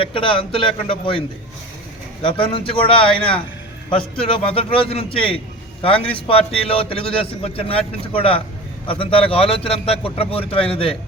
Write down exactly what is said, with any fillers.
ఎక్కడ అంతు లేకుండా పోయింది. గతం నుంచి కూడా ఆయన ఫస్ట్ మొదటి రోజు నుంచి కాంగ్రెస్ పార్టీలో తెలుగుదేశంకి వచ్చిన నాటి నుంచి కూడా అతని తాలకు ఆలోచన అంతా కుట్రపూరితమైనదే.